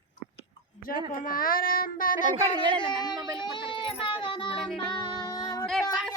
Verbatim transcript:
ಜಪ ಮಾರಂಬ